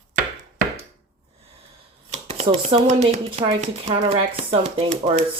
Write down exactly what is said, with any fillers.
So someone may be trying to counteract something, or